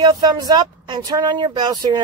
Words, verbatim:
Thumbs up and turn on your bell so you're